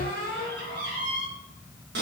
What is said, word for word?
(no speech)